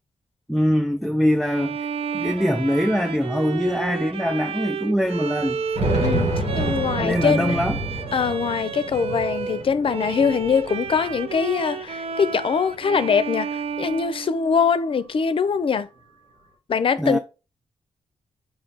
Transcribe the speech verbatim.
Ừm, tự vì là cái điểm đấy là điểm hầu như ai đến Đà Nẵng thì cũng lên một lần. Ừm, Cho ngoài nên là trên đông lắm. ờ, ngoài cái cầu Vàng thì trên Bà Nà Hills hình như cũng có những cái ờ, cái chỗ khá là đẹp nha, như, như Sun World này kia đúng không nhỉ? Bạn đã từng Đấy.